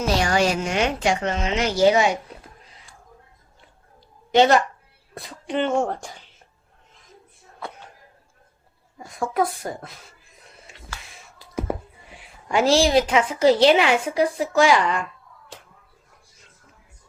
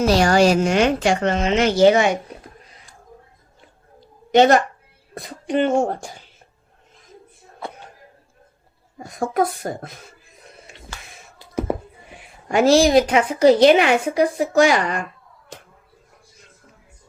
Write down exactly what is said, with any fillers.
네요 얘는. 자 그러면은 얘가 할게요. 얘가 섞인 것 같아. 섞였어요. 아니 왜 다 섞여? 얘는 안 섞였을 거야.